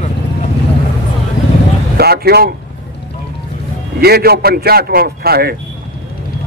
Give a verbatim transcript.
साथियों, ये जो पंचायत व्यवस्था है